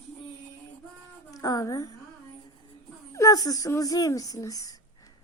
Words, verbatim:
Abi. Nasılsınız? İyi misiniz?